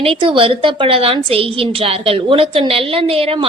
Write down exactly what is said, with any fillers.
நினைத்து வருத்தப்படத்தான் செய்கின்றார்கள். உனக்கு நல்ல நேரம்